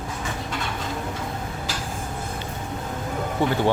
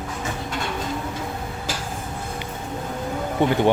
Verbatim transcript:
พูดไม่ถูก